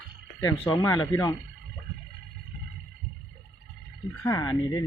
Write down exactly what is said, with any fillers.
แต้มสองมาแล้วพี่น้องค่าอันนี้ได้